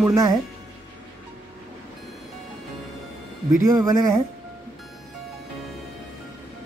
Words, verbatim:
मुड़ना है। वीडियो में बने रहें।